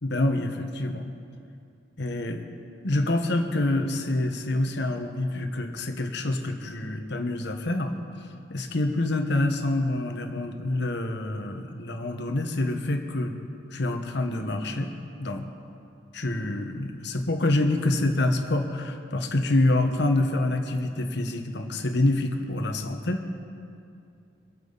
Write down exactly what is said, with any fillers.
Ben oui, effectivement. Et je confirme que c'est c'est aussi un hobby vu que c'est quelque chose que tu t'amuses à faire. Et ce qui est le plus intéressant dans les ran- le- la randonnée, c'est le fait que tu es en train de marcher. Donc, tu, c'est pourquoi j'ai dit que c'est un sport, parce que tu es en train de faire une activité physique. Donc, c'est bénéfique pour la santé.